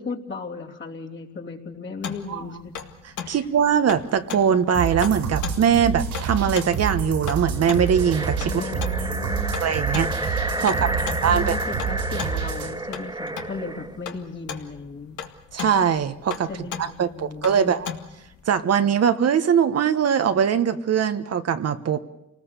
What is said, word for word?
พูดเบาเหรอคะ หรือยังไง ทำไมคุณแม่ไม่ได้ยิน? คิดว่าแบบตะโกนไป แล้วเหมือนกับแม่แบบทำอะไรสักอย่างอยู่ แล้วเหมือนแม่ไม่ได้ยิน แต่คิดว่า อะไรอย่างเงี้ย พอกลับถึงบ้านไป รู้สึกว่าเสียงเรา ใช่ไหมคะ ก็เลยแบบไม่ได้ยิน อะไรงี้ ใช่ พอกลัใชบ่ถไึหม? งบ้านไปอืปุ๊บ ก็เลยแบบ ม จากวันนี้แบบ เฮ้ย สนุกมากเลย ออกไปเล่นกับเพื่อน พอกลับมาปุ๊บ